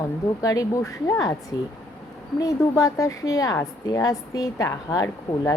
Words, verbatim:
অন্ধকারে বসিয়া আছে। মৃদু বাতাসে আস্তে আস্তে তাহার খোলা